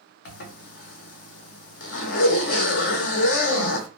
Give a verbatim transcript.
(no speech)